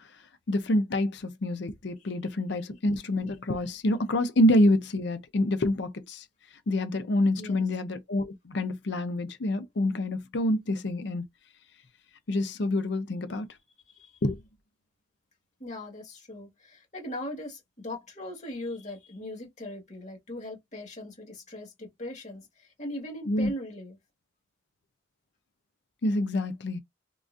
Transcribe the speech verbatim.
different types of music. They play different types of instruments across, you know, across India. You would see that in different pockets, they have their own instrument. They Yes. have their own kind of language. Their own kind of tone they sing in, which is so beautiful to think about. Yeah, that's true. Like nowadays, doctor also use that music therapy, like to help patients with stress, depressions, and even in Yeah. pain relief. Yes, exactly.